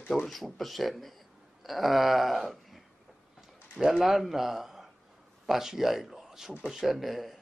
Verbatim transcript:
तेवढं सोपं शहर नाही. वेलान पासी आयलो सुपरशेने